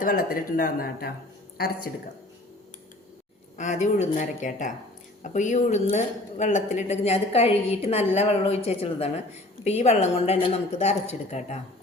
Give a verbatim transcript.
ഇത് വെള്ളത്തിലിട്ടുണ്ടാകുന്ന കേട്ടോ. അരച്ചെടുക്കാം. ആദ്യം ഉഴുന്നരക്കാം കേട്ടോ. അപ്പോൾ ഈ ഉഴുന്ന് വെള്ളത്തിലിട്ട് ഞാൻ അത് കഴുകിയിട്ട് നല്ല വെള്ളം ഒഴിച്ച് വെച്ചുള്ളതാണ്. അപ്പോൾ ഈ വെള്ളം കൊണ്ട് തന്നെ നമുക്കിത് അരച്ചെടുക്കാം കേട്ടോ.